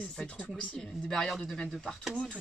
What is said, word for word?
c'est trop possible. Des barrières de deux mètres de partout, tout